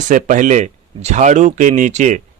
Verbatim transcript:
से पहले झाड़ू के नीचे